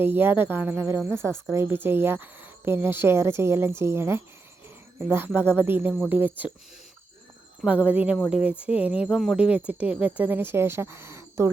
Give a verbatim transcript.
ചെയ്യാതെ കാണുന്നവരൊന്ന് സബ്സ്ക്രൈബ് ചെയ്യുക, പിന്നെ ഷെയർ ചെയ്യെല്ലാം ചെയ്യണേ. എന്താ ഭഗവതീൻ്റെ മുടി വെച്ചു, ഭഗവതീൻ്റെ മുടി വെച്ച് ഇനിയിപ്പം മുടി വെച്ചിട്ട് വെച്ചതിന് ശേഷം